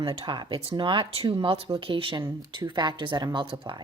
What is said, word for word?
on the top. It's not two multiplication, two factors that are multiplied.